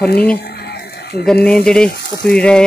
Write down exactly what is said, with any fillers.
गन्ने जेह्ड़े पीड़ रहे